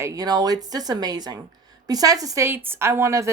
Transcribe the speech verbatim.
You know, it's just amazing. Besides the States, I want to visit